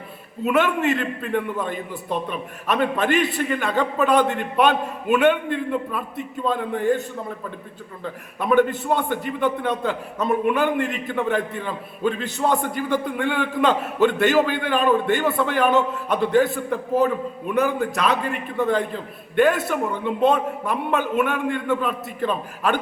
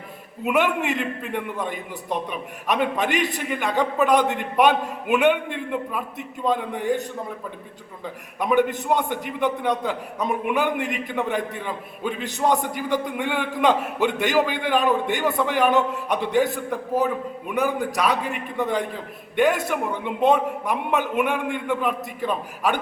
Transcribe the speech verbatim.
ഉണർന്നിരിപ്പിൻ എന്ന് പറയുന്ന സ്തോത്രം. അവൻ പരീക്ഷയിൽ അകപ്പെടാതിരിപ്പാൻ ഉണർന്നിരുന്ന് പ്രാർത്ഥിക്കുവാൻ എന്ന് യേശു നമ്മളെ പഠിപ്പിച്ചിട്ടുണ്ട്. നമ്മുടെ വിശ്വാസ ജീവിതത്തിനകത്ത് നമ്മൾ ഉണർന്നിരിക്കുന്നവരായി തീരണം. ഒരു വിശ്വാസ ജീവിതത്തിൽ നിലനിൽക്കുന്ന ഒരു ദൈവവേദനാണോ, ഒരു ദൈവസഭയാണോ, അത് ദേശത്തെപ്പോഴും ഉണർന്ന് ജാഗരിക്കുന്നവരായിരിക്കണം. ദേശം ഉറങ്ങുമ്പോൾ നമ്മൾ ഉണർന്നിരുന്ന് പ്രാർത്ഥിക്കണം.